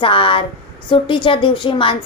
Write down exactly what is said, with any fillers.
चार सुट्टीच्या दिवशी माणसं